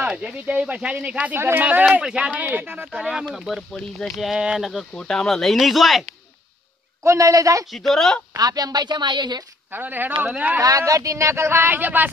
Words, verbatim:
જેવી તેવી પ્રસાદી નહીં ખાતી ઘરમાં ગરમ પ્રસાદી ખબર પડી જશે નગર ખોટા હમણાં લઈ નહીં જોય કોણ નહીં લઈ જાય સીધો રો આ પેમભાઈ છે માં આવ્યો છે હેડો લે હેડો કાગળથી ના કરવા આવે છે બસ